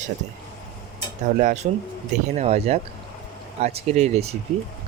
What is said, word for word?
সাথে। তাহলে আসুন দেখে নেওয়া যাক আজকের এই রেসিপি